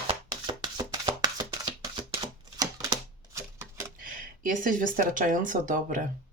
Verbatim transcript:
Jesteś wystarczająco dobry.